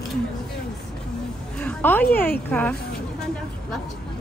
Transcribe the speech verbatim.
Ojejka.